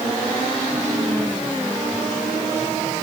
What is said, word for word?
(no speech)